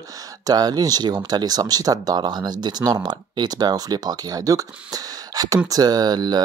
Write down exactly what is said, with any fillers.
تاع اللي نشريهم تاع لي صا ماشي تاع الدار، انا ديت نورمال اللي يتباعوا في لي باكي هادوك. حكمت